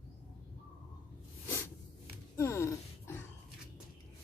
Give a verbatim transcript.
Mm.